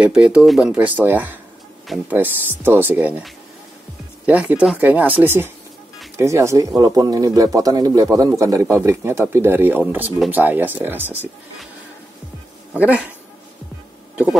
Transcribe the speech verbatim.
B P itu ban Presto ya, ban Presto sih kayaknya. Ya gitu, kayaknya asli sih, kayaknya sih asli. Walaupun ini belepotan, ini belepotan bukan dari pabriknya tapi dari owner sebelum saya, saya rasa sih. Oke deh, cukup.